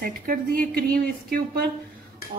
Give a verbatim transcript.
set कर दी है cream इसके ऊपर